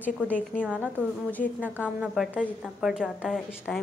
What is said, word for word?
बच्चे को देखने वाला, तो मुझे इतना काम ना पड़ता जितना पड़ जाता है इस टाइम।